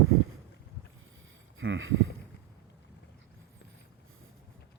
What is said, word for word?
Hmm.